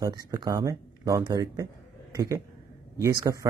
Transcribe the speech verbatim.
बाद इस पर काम है लॉन फैब्रिक पे, ठीक है। ये इसका